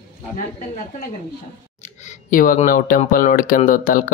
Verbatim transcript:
ಇವಾಗ ನಾವು ಟೆಂಪಲ್ ನೋಡ್ಕೊಂಡು ತಲಕ